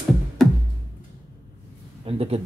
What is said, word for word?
عندك